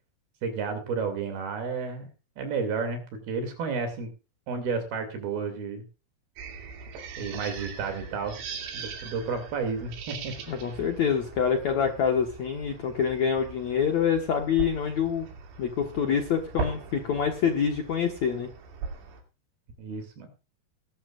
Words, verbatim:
Ser guiado por alguém lá é, é melhor, né? Porque eles conhecem onde é as partes boas de, e mais visitadas e tal do, do próprio país, né? Ah, com certeza, os caras que é da casa assim e estão querendo ganhar o dinheiro, eles sabem onde o, meio que os turistas ficam, ficam mais felizes de conhecer, né? Isso, mano.